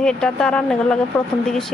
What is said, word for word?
এটা তার রান্নাগুলো লাগে প্রথম দিকে